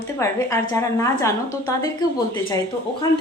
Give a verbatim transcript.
করতে পারবে। আর যারা না জানো তো তাদেরকেও বলতে চাই, তো ওখান